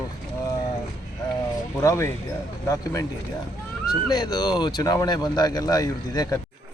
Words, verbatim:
ಪುರಾವೆ ಇದೆಯಾ, ಡಾಕ್ಯುಮೆಂಟ್ ಇದೆಯಾ? ಸುಮ್ಮನೆ ಇದು ಚುನಾವಣೆ ಬಂದಾಗೆಲ್ಲ ಇವ್ರದ್ದು ಇದೇ ಕಥೆ.